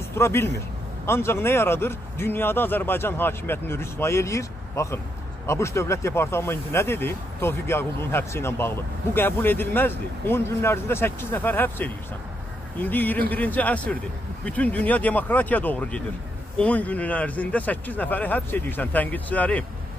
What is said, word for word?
Tura bilmir. Ancaq nə yaradır? Dünyada Azərbaycan hakimiyyətini rüsvay eləyir. Baxın, ABŞ Dövlət Departamenti nə dedi? Tofiq Yaqublu'nun həbsi ilə bağlı. Bu qəbul edilməzdi. on gün ərzində səkkiz nəfər həbs eləyirsən. İndi iyirmi birinci əsrdir. Bütün dünya demokratiya doğru gedir. on günün ərzində səkkiz nəfəri həbs eləyirsən, tənqidçiləri.